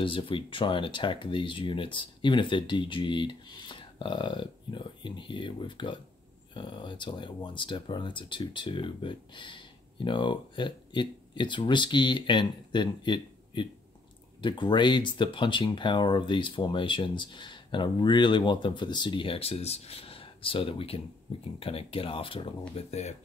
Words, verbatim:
is if we try and attack these units, even if they're D G'd. Uh, you know, in here we've got, uh, it's only a one-stepper and that's a two two, but, you know, it, it it's risky, and then it, it degrades the punching power of these formations, and I really want them for the city hexes so that we can, we can kind of get after it a little bit there.